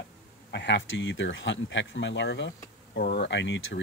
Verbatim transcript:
I have to either hunt and peck for my larva, or I need to